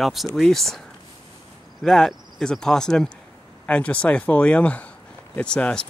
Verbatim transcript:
Opposite leaves. That is a Posidium anthracifolium. It's a